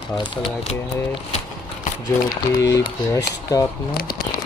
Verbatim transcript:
Parcel आ गया है जो कि ब्रश था अपना।